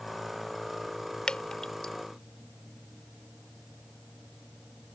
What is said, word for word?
(no speech)